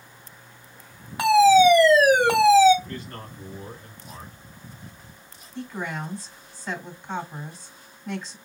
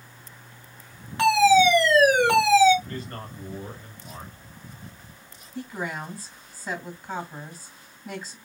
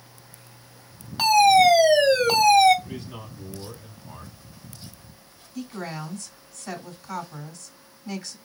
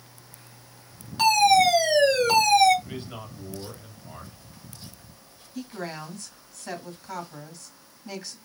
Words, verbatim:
Is not war and art. He grounds, set with copperas, makes